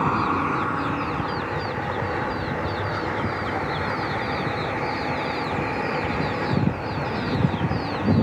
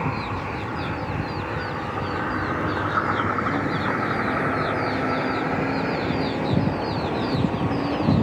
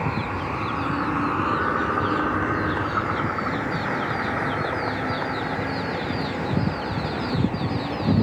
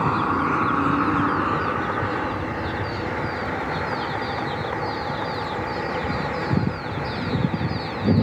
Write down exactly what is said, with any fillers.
(no speech)